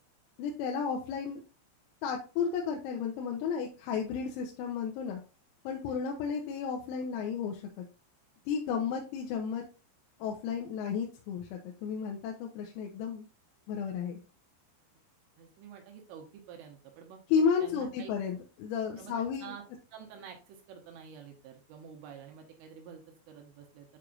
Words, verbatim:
म्हणजे त्याला ऑफलाईन तात्पुरतं करता येईल म्हणतो म्हणतो ना एक हायब्रिड सिस्टम म्हणतो ना, पण पूर्णपणे ते ऑफलाईन नाही होऊ शकत. ती गंमत ती जम्मत ऑफलाईन नाहीच होऊ शकत. तुम्ही म्हणता तो प्रश्न एकदम बरोबर आहे. तुम्ही म्हटलं की चौथी पर्यंत पण मग किमान त्यांना चौथी काही पर्यंत ज पण मग सहावी त्यांना सिस्टम त्यांना ॲक्सेस करता नाही आली तर किंवा मोबाईल आणि मग ते काहीतरी भलतंच करत बसले तर